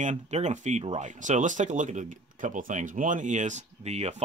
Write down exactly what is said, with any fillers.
and they're going to feed right. So let's take a look at a couple of things. One is the uh,